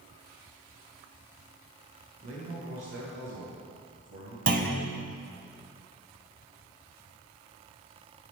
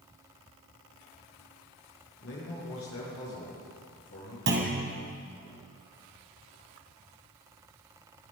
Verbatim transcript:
Raymond was then puzzled, for he